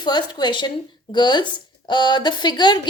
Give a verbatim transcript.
First question, girls, uh, the figure